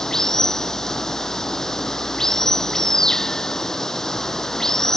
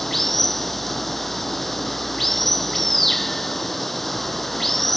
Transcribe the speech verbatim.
(no speech)